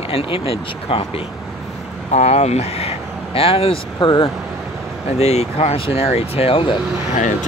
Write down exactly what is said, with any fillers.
an image copy. Um, as per the cautionary tale that I have just